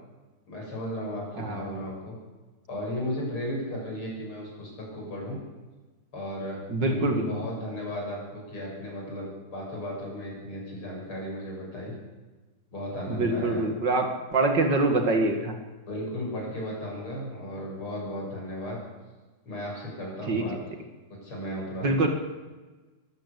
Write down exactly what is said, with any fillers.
मैं समझ रहा हूँ आपकी हाँ। भावनाओं को, और ये मुझे प्रेरित कर रही है कि मैं उस पुस्तक को पढूं। और बिल्कुल बिल्कुल। बहुत धन्यवाद आपको कि आपने मतलब बातों बातों में इतनी अच्छी जानकारी मुझे बताई। बहुत आनंद बिल्कुल आया। बिल्कुल, आप पढ़ के जरूर बताइएगा। बिल्कुल पढ़ के बताऊंगा। और बहुत बहुत धन्यवाद। मैं आपसे करता हूँ ठीक है, बात ठीक। कुछ समय उपरांत। बिल्कुल।